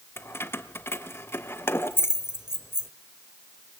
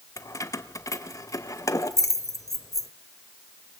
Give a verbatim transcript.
(no speech)